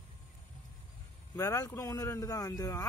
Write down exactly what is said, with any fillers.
விரால் கூட ஒன்று ரெண்டு தான். அந்த